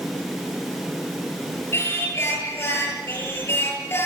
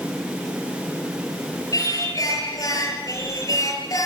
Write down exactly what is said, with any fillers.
(no speech)